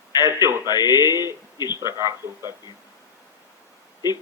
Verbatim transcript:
ऐसे होता है, इस प्रकार से होता है। ठीक।